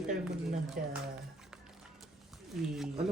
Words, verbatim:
Determined lang siya i...